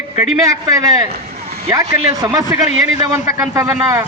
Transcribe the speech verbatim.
ಕಡಿಮೆ ಆಗ್ತಾ ಇದೆ, ಯಾಕಲ್ಲಿ ಸಮಸ್ಯೆಗಳು ಏನಿದಾವೆ ಅಂತಕ್ಕಂಥದ್ದನ್ನ